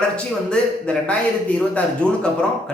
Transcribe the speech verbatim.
வளர்ச்சி வந்து இந்த ரெண்டாயிரத்தி இருபத்தி ஆறு ஜூனுக்கு அப்புறம்